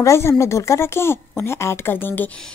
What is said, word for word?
Rice हमने धुलकर रखे हैं, उन्हें ऐड कर देंगे।